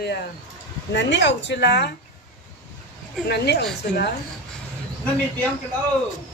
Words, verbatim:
Nani au chula, nani au chula, nani tiang chula.